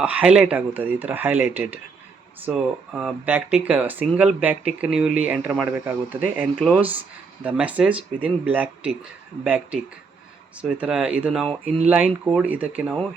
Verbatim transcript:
Highlight ಆಗುತ್ತದೆ, ಈ ಥರ highlighted. So back tick, single back tick ನೀವು ಇಲ್ಲಿ ಎಂಟರ್ ಮಾಡಬೇಕಾಗುತ್ತದೆ. Enclose the message within black tick back tick. So ಈ ಥರ ಇದು ನಾವು ಇನ್ಲೈನ್ ಕೋಡ್ ಇದಕ್ಕೆ ನಾವು